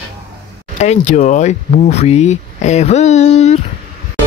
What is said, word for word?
Enjoy movie ever.